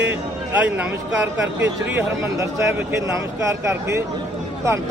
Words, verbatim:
ਅੱਜ ਨਮਸਕਾਰ ਕਰਕੇ ਸ੍ਰੀ ਹਰਿਮੰਦਰ ਸਾਹਿਬ ਵਿਖੇ ਨਮਸਕਾਰ ਕਰਕੇ ਧੰਨ